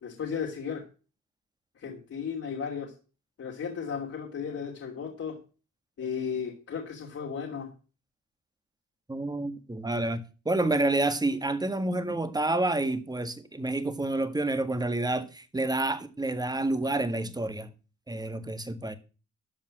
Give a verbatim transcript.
Después ya siguió Argentina y varios. Pero si antes la mujer no tenía derecho al voto, y creo que eso fue bueno. Oh, vale. Bueno, en realidad sí, antes la mujer no votaba y pues México fue uno de los pioneros, pues en realidad le da, le da lugar en la historia, eh, lo que es el país.